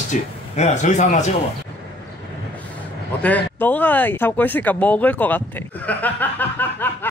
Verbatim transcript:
응, 저기서 하나 찍어봐. 어때? 너가 잡고 있으니까 먹을 것 같아.